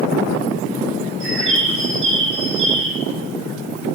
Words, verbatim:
(no speech)